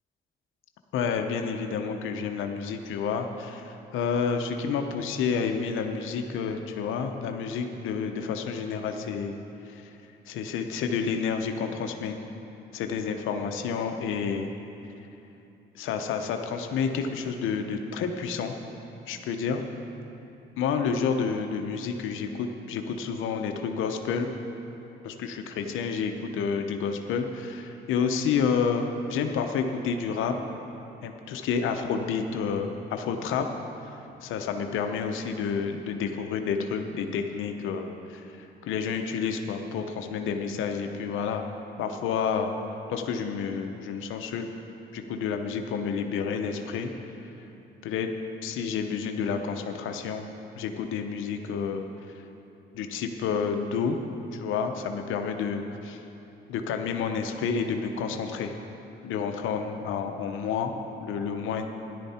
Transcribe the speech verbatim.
Ouais, bien évidemment que j'aime la musique, tu vois. Euh, ce qui m'a poussé à aimer la musique, euh, tu vois, la musique de, de façon générale, c'est, c'est, c'est, c'est de l'énergie qu'on transmet. C'est des informations et ça, ça, ça transmet quelque chose de, de très puissant, je peux dire. Moi, le genre de, de musique que j'écoute, j'écoute souvent des trucs gospel, parce que je suis chrétien, j'écoute euh, du gospel. Et aussi, euh, j'aime parfois écouter du rap, et tout ce qui est afrobeat, euh, afro-trap. Ça, ça me permet aussi de, de découvrir des trucs, des techniques euh, que les gens utilisent quoi, pour transmettre des messages. Et puis voilà, parfois, lorsque je me, je me sens seul, j'écoute de la musique pour me libérer l'esprit. Peut-être si j'ai besoin de la concentration, j'écoute des musiques euh, du type euh, doux, tu vois, ça me permet de, de calmer mon esprit et de me concentrer, de rentrer en, en- en moi, le, le moi